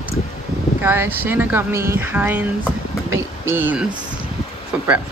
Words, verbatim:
Guys, Shayna got me Heinz baked beans for breakfast.